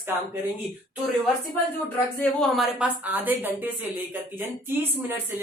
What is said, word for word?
काम करेंगी। तो रिवर्सिबल जो ड्रग्स है वो हमारे पास आधे घंटे से लेकर तीस मिनट से